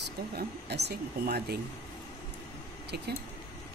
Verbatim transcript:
इसको हम ऐसे घुमा देंगे, ठीक है।